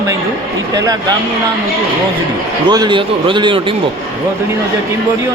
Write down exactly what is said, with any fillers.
એ પહેલાં ગામનું નામ હતું રોજડી રોજડી હતું રોજડીનો ટીમ્બો રોજડીનો જે ટીમ્બો રહ્યો